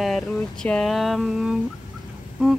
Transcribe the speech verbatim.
Baru jam